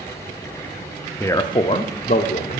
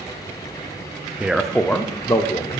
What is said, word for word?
Therefore, the woman